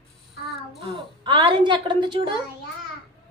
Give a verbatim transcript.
Orange ఎక్కడ ఉంది చూడు.